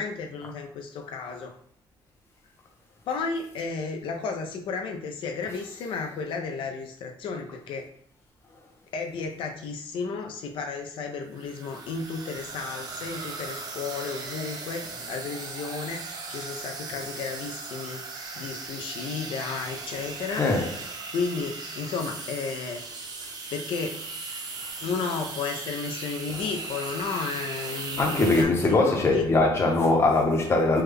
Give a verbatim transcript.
intervenuta in questo caso. Poi eh, la cosa sicuramente sia gravissima quella della registrazione, perché è vietatissimo, si parla di cyberbullismo in tutte le salse, in tutte le scuole, ovunque, alla televisione, ci sono stati casi gravissimi di suicida, eccetera. Quindi, insomma, eh, perché uno può essere messo in ridicolo, no? Eh, Anche perché queste cose cioè, viaggiano alla velocità della